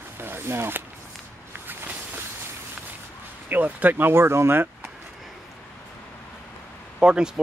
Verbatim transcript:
Alright, now you'll have to take my word on that. Bargain sport.